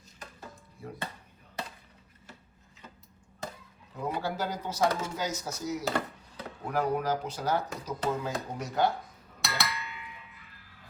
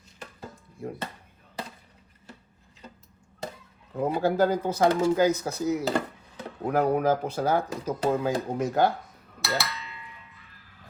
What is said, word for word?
Yun. Pero maganda rin itong salmon guys kasi unang-una po sa lahat, ito po may omega. Yeah.